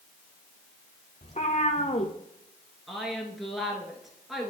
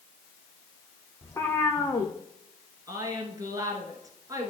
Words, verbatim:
I am glad of it. I